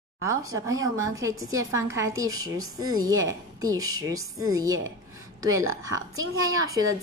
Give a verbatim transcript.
好，小朋友们可以直接翻开第十四页，第十四页。对了，好，今天要学的